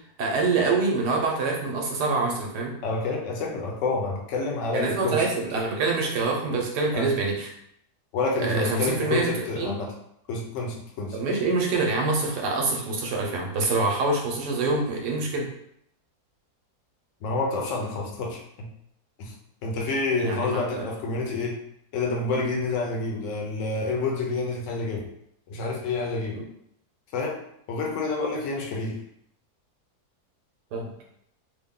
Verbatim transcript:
اقل قوي من اربعة آلاف من اصل سبعه مثلا، فاهم؟ انا بتكلم يا سيبك من الارقام، انا بتكلم على كنسبه البروجكت. وتناسب، انا بتكلم مش كرقم بس بتكلم اه كنسبه يعني. ولا آه كنسبه، بتكلم خمسين في المية ككونسبت متفقين. عامه. كونسبت طب كونسبت. ماشي، ايه المشكله يا عم؟ اصرف اصرف خمستاشر الف يا عم، بس لو هحوش خمستاشر زيهم ايه المشكله؟ ما هو ما بتقفش عند خمستاشر. انت في يعني خلاص بقى، انت انا في كوميونتي ايه، ايه ده، ده موبايل جديد نزل عايز اجيبه، ده الايربودز الجديده نزلت عايز اجيبه، مش عارف ايه عايز اجيبه، فاهم؟ وغير كل ده بقول لك هي مش كارير.